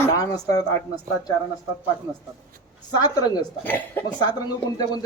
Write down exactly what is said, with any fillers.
दहा नसतात, आठ नसतात, चार नसतात, पाच नसतात, सात रंग असतात. मग सात रंग कोणत्या कोणत्या